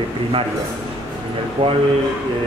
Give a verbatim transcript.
primario, en el cual eh,